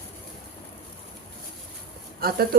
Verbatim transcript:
आता तो